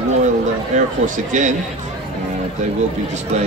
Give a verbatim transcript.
Royal uh, Air Force again. Uh, they will be displaying